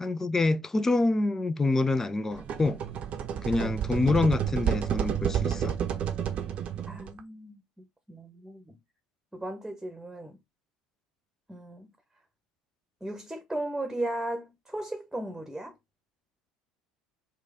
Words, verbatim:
한국의 토종 동물은 아닌 것 같고 그냥 동물원 같은 데에서는 볼 수 있어. 아, 그렇구나. 두 번째 질문. 음, 육식 동물이야? 초식 동물이야?